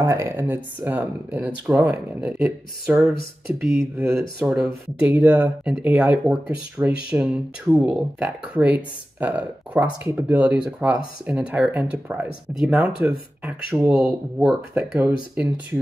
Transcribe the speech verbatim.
and it's um, and it's growing, and it, it serves to be the sort of data and A I orchestration tool that creates uh, cross capabilities across an entire enterprise. The amount of actual work that goes into